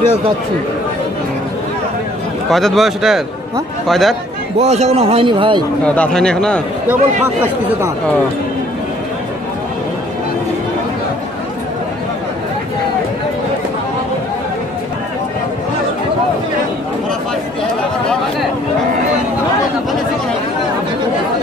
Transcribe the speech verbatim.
কয় দাঁত বয়স এটার? কয় দাঁত বয়স? এখনো হয়নি ভাই। দাঁত হয়নি এখনো, কেবল ফাঁক আসতেছে দাঁত।